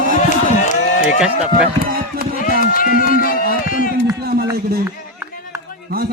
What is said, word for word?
एकाच टप्प्यात.